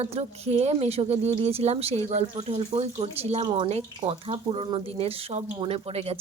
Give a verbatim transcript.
মাত্র খেয়ে মেশোকে দিয়ে দিয়েছিলাম, সেই গল্প টল্পই করছিলাম, অনেক কথা পুরোনো দিনের সব মনে পড়ে গেছে।